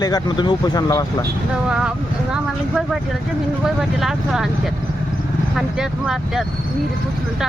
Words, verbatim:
घटना तुम्ही उपोषणाला बसला? आम्हाला वैवाटीला जमीन वैवाटीला अडथळा आणतात आणतात मारतात विहिरीत उचलून